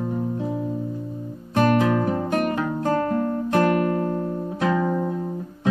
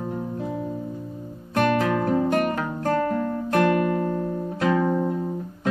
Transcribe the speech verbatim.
(no speech)